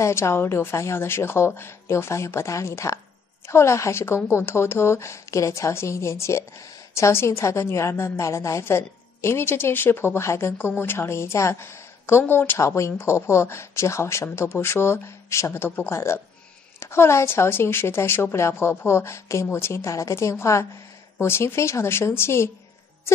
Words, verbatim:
在找柳凡要的时候，柳凡也不搭理他。后来还是公公偷偷给了乔欣一点钱，乔欣才跟女儿们买了奶粉。因为这件事，婆婆还跟公公吵了一架，公公吵不赢婆婆，只好什么都不说，什么都不管了。后来乔欣实在受不了婆婆，给母亲打了个电话，母亲非常的生气，自